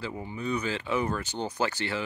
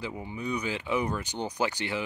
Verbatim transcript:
that will move it over. It's a little flexi hose.